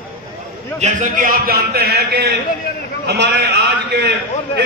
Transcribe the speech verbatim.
जैसा कि आप जानते हैं कि हमारे आज के